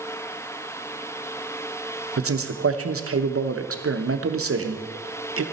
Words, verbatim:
But since the question is capable of experimental decision, it